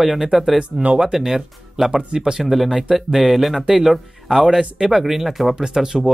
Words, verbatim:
Bayonetta tres no va a tener la participación de Elena, de Elena Taylor. Ahora es Eva Green la que va a prestar su voz